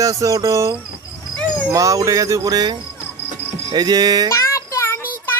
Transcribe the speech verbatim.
আছে অটো, মা উঠে গেছে উপরে। এই যে